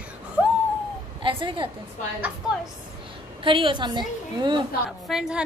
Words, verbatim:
ऐसे खाते हैं? Of course. खड़ी हो सामने. फ्रेंड्स